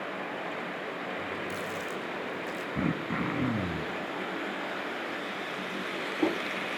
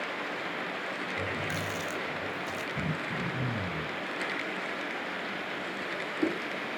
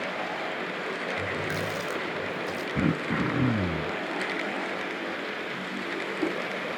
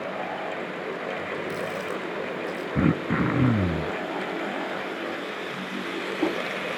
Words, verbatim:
(no speech)